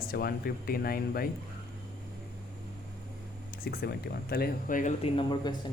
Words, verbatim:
আসছে one fifty nine by six seventy one. তাহলে হয়ে গেল তিন নম্বর কোয়েশ্চেন।